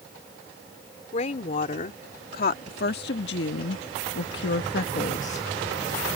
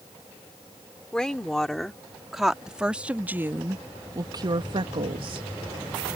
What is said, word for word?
Rainwater caught the first of June will cure freckles.